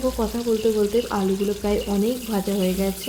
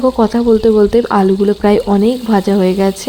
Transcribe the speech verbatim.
কথা বলতে বলতে আলুগুলো প্রায় অনেক ভাজা হয়ে গেছে।